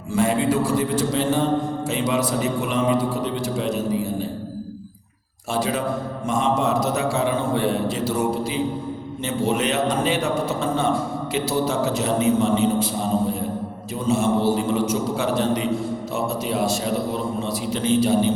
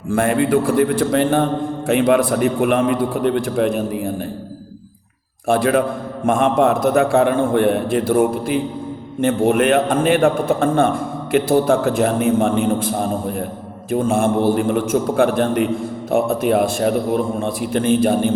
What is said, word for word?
ਮੈਂ ਵੀ ਦੁੱਖ ਦੇ ਵਿੱਚ ਪੈਂਦਾ, ਕਈ ਵਾਰ ਸਾਡੀ ਕੁਲਾਂ ਵੀ ਦੁੱਖ ਦੇ ਵਿੱਚ ਪੈ ਜਾਂਦੀਆਂ ਨੇ। ਆ ਜਿਹੜਾ ਮਹਾਭਾਰਤ ਦਾ ਕਾਰਨ ਹੋਇਆ, ਜੇ ਦ੍ਰੋਪਦੀ ਨੇ ਬੋਲਿਆ ਅੰਨੇ ਦਾ ਪੁੱਤ ਅੰਨਾ, ਕਿੱਥੋਂ ਤੱਕ ਜਾਨੀ ਮਾਨੀ ਨੁਕਸਾਨ ਹੋਇਆ। ਜੇ ਉਹ ਨਾ ਬੋਲਦੀ, ਮਤਲਬ ਚੁੱਪ ਕਰ ਜਾਂਦੀ, ਤਾਂ ਇਤਿਹਾਸ ਸ਼ਾਇਦ ਹੋਰ ਹੋਣਾ ਸੀ ਤੇ ਨਹੀਂ ਜਾਨੀ